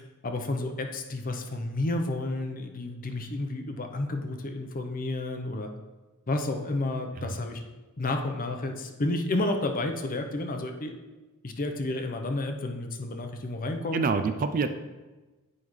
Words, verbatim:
Aber von so Apps, die was von mir wollen, die die die mich irgendwie über Angebote informieren oder was auch immer, Ja. das habe ich nach und nach jetzt bin ich immer noch dabei zu deaktivieren. Also, i ich deaktiviere immer dann 'ne App, wenn jetzt 'ne Benachrichtigung reinkommt. Genau, die poppen ja